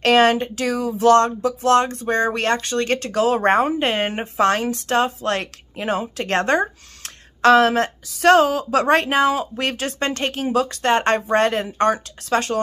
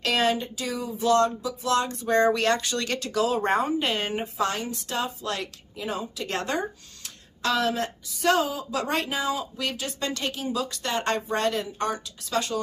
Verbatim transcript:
and do vlog, book vlogs where we actually get to go around and find stuff, like, you know, together. Um, so, but right now we've just been taking books that I've read and aren't special